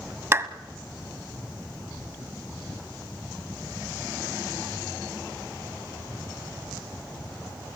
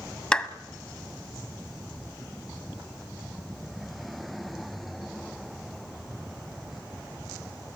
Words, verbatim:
(no speech)